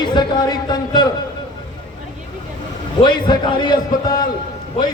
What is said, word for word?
सरकारी तंत्र, वही सरकारी अस्पताल, वही